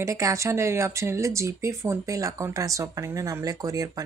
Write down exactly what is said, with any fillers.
cash on delivery option இல்லை, GPay PhonePe இல்லை account transfer பண்ணிங்கன்னா நம்மளே கொரியர் பண்ணி